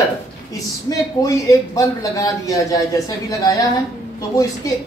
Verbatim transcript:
इसमें कोई एक बल्ब लगा दिया जाए, जैसे भी लगाया है, तो वो इसके